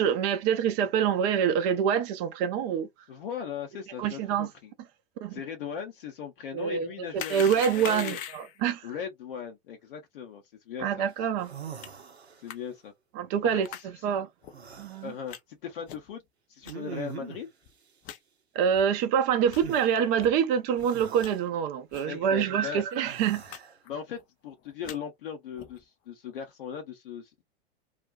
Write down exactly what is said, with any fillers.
mais peut-être il s'appelle en vrai Red- Redouane, c'est son prénom ou Voilà, c'est c'est ça, tu as tout coïncidence? compris. C'est Redouane, c'est son prénom, et lui, il a C'était choisi Red One. Redouane, exactement, c'est bien Ah, ça. d'accord. C'est bien ça. En tout cas, elle était très fort. Uh-huh. Si t'es fan de foot, si tu connais le Real Madrid, Euh, je suis pas fan de foot, mais Real Madrid, tout le monde le connaît de nom, donc euh, je vois, je exact. vois ce que Ben, c'est. ben en fait, pour te dire l'ampleur de, de, ce de ce garçon-là, de ce,